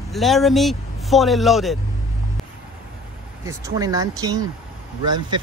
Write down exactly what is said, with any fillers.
Laramie fully loaded. This twenty nineteen Ram fifty.